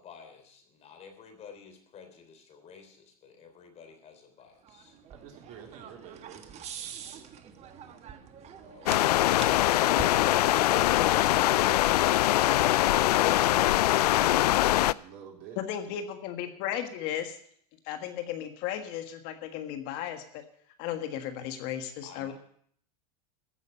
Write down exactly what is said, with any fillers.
bias. Not everybody is prejudiced or racist, but everybody has a bias. I disagree. I think everybody a little bit. I think people can be prejudiced. I think they can be prejudiced just like they can be biased, but I don't think everybody's racist. I,